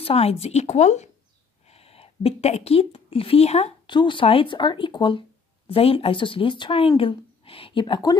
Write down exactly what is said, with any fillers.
sides equal بالتأكيد فيها two sides are equal زي الايسوسيليس triangle. يبقى كل